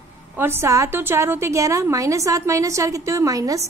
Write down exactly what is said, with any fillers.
और सात और चार होते ग्यारह, माइनस सात माइनस चार कितने हुए, माइनस